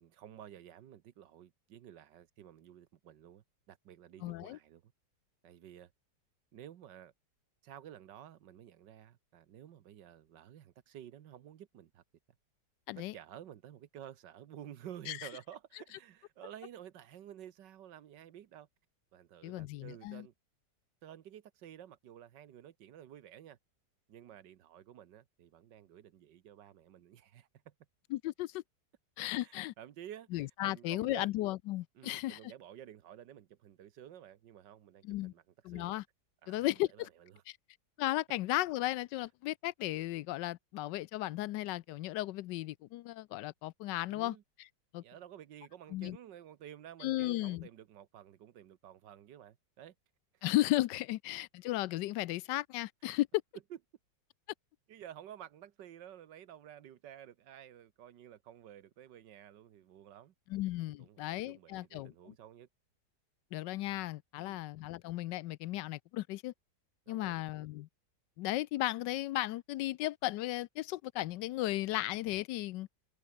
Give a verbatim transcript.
Ừm, không bao giờ dám mình tiết lộ với người lạ khi mà mình du lịch một mình luôn á, đặc biệt là đi nước Uầy. ngoài luôn á. Tại vì, à, nếu mà sau cái lần đó mình mới nhận ra á là nếu mà bây giờ lỡ cái thằng taxi đó nó hổng muốn giúp mình thật thì sao? Thật Nó đấy. chở mình tới một cái cơ sở buôn người nào đó, nó lấy nội tạng mình thì sao, làm gì ai biết đâu. Và thành Chứ thử còn là gì từ nữa. trên trên cái chiếc taxi đó mặc dù là hai người nói chuyện rất là vui vẻ nha, nhưng mà điện thoại của mình á thì vẫn đang gửi định vị cho ba mẹ mình ở nhà. Thậm chí á, Gửi xa mình thế không còn biết giả ăn thua không? ừm, mình còn giả bộ giơ điện thoại lên để mình chụp hình tự sướng á bạn, nhưng mà hông, mình đang chụp Ừm, hình mặt thằng lúc taxi đó à? Từ đó đó, mình gửi ba mẹ mình luôn. khá là cảnh giác rồi đấy, nói chung là cũng biết cách để để, gọi là, bảo vệ cho bản thân hay là, kiểu, nhỡ đâu có việc gì thì cũng, ơ, gọi là, có phương án, đúng không? Ừm, Ô nhỡ đâu có việc gì có bằng mình chứng để còn tìm ra mình chứ, hổng ừm. tìm được một phần thì cũng tìm được toàn phần chứ bạn, đấy. Ô kê, nói chung là kiểu gì cũng phải thấy xác nha. Chứ giờ hổng có mặt thằng taxi đó lấy đâu ra điều tra được ai, rồi coi như là không về được tới về nhà luôn thì buồn lắm. Ừm, Cũng phải đấy, chuẩn thế là, bị những kiểu, tình huống cũng xấu nhất. được đó nha, khá Ừm. là khá là thông minh đấy, mấy cái mẹo này cũng được đấy chứ. Nhưng Đồng ý. mà đấy, thì bạn có thấy bạn cứ đi tiếp cận với tiếp xúc với cả những cái người lạ như thế thì